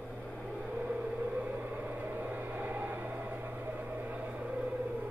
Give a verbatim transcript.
(no speech)